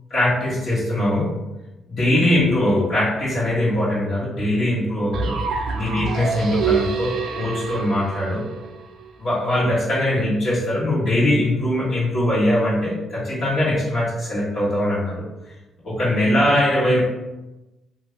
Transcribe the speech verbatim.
Practice చేస్తున్నావు. Daily improve అవ్వు. Practice అనేది ఇంపార్టెంట్ కాదు. డైలీ ఇంప్రూవ్ అవుతూ నీ వీక్‌నెస్ ఏంటో కనుక్కో. కోచ్‌తోని మాట్లాడు. వా వాళ్ళు ఖచ్చితంగా నిన్ను హెల్ప్ చేస్తారు. నువ్వు డైలీ ఇంప్రూవ్‌మెంట్ ఇంప్రూవ్ అయ్యావంటే ఖచ్చితంగా నెక్స్ట్ మ్యాచ్‌కి సెలెక్ట్ అవుతావు అని అన్నారు. ఒక నెల ఇరవై